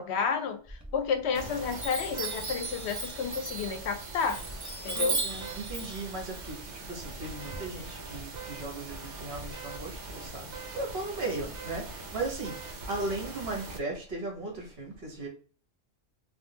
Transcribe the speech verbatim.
jogaram, porque tem essas referências, referências essas que eu não consegui nem captar, entendeu? Eu entendi, mas é porque, tipo assim, teve muita gente que, que joga o jogo que realmente não gostou, sabe? Eu tô no meio, né? Mas assim, além do Minecraft, teve algum outro filme que você